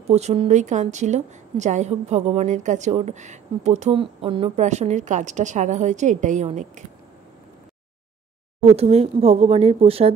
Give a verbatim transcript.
প্রচণ্ডই কাঁদছিল। যাই হোক, ভগবানের কাছে ওর প্রথম অন্নপ্রাশনের কাজটা সারা হয়েছে, এটাই অনেক। প্রথমে ভগবানের প্রসাদ